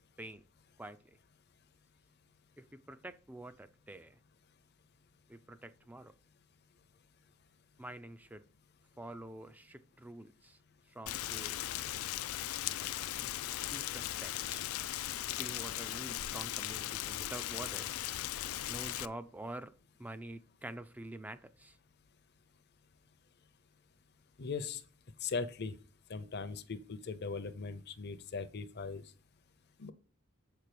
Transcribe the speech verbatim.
pain quietly. If we protect water today, we protect tomorrow. Mining should follow strict rules, strong rules, deep respect. Clean water needs strong communities, and without water, no job or money kind of really matters. Yes, exactly. Sometimes people say development needs sacrifice,